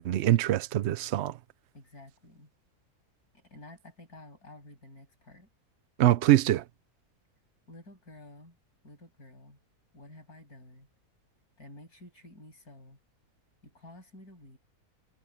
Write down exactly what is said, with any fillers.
and the interest of this song. Exactly. And I, I think I'll, I'll read the next part. Oh, please do. Little girl, little girl, what have I done that makes you treat me so? You caused me to weep.